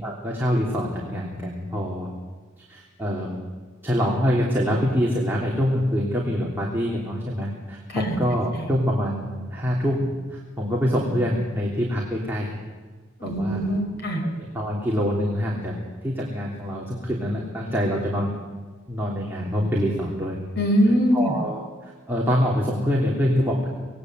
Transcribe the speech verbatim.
ก็เช่ารีสอร์ทจัดงานกันพอเอ่อฉลองอะไรกันเสร็จแล้วพิธีเสร็จแล้วในช่วงกลางคืนก็มีแบบปาร์ตี้กันเนาะใช่ไหมผค่ะมก็ช่วงประมาณห้าทุ่มผมก็ไปส่งเพื่อนในที่พักใกล้ๆแบอืบว่ามค่ะประมาณกิโลหนึ่งห่างจากที่จัดงานของเราซึ่งคืนนั้นน่ะตั้งใจเราจะนอนนอนในงานเพราะเป็นรีสอร์ทด้วยอืพอมเอ่อตอนออกไปส่งเพื่อนเนี่ยเพื่อนก็บอก